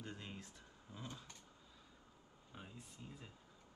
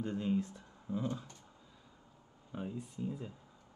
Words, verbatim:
Desenhista. Aí sim, Zé.